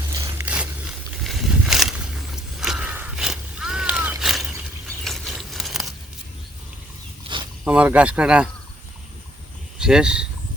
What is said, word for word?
আমার ঘাস কাটা শেষ।